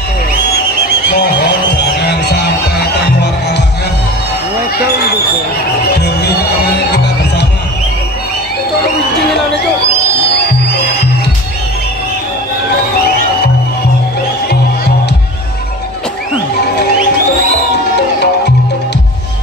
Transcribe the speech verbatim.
Mohon jangan sampai keluar kalangan demi keamanan kita bersama.